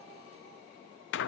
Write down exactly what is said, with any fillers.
(no speech)